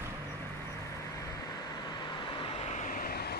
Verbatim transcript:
(no speech)